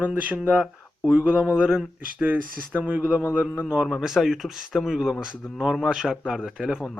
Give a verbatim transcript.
Bunun dışında uygulamaların işte sistem uygulamalarının normal, mesela YouTube sistem uygulamasıdır. Normal şartlarda telefondan